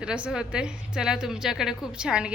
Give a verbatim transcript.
तर असं होतंय. चला, तुमच्याकडे खूप छान